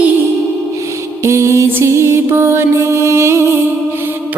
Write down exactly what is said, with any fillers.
এই জীবনে